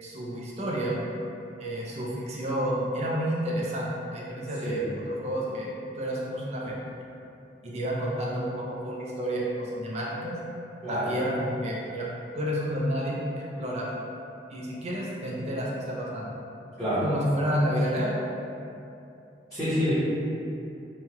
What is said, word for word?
su historia, eh, su ficción era muy interesante, a diferencia de Sí, otros juegos que tú eras un personaje y te iban contando poco a poco una historia como cinemáticas. Aquí claro. era como que, mira, tú eres un don nadie, exploras y si quieres te enteras qué está pasando. Es como Claro. si fuera la vida real. Sí, sí.